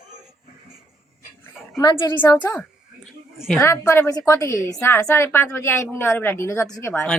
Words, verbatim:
मान्छे रिसाउँछ रात परेपछि कति साढे पाँच बजी आइपुग्ने अरू बेला ढिलो जतिसुकै भयो